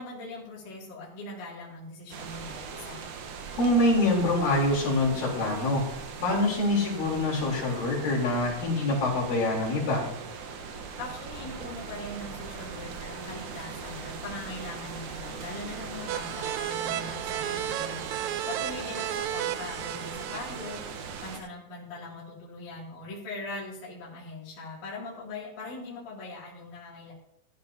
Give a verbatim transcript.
madali ang proseso at ginagalang ang desisyon ng bawat isa. Kung may miyembrong ayaw sunod sa plano, paano sinisiguro ng social worker na hindi napapabayaan ng iba? Actually, inuuna pa rin ng social worker ang kaligtasan at pangangailangan ng iba, lalo na ng mga bata. Patuloy ay nagsusupport para sa pansa ng pantalang matutuluyan o referral sa ibang ahensya para, mapabaya, para hindi mapabayaan yung nangangailangan.